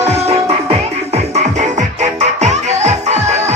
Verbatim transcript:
(no speech)